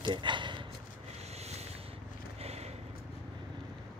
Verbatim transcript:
で